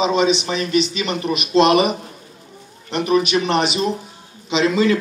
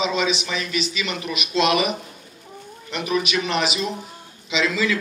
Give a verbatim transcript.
Oare să mai investim într-o școală, într-un gimnaziu, care mâine